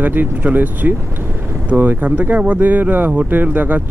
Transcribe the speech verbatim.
কাছে চলে এসেছি। তো এখান থেকে আমাদের হোটেল দেখাচ্ছে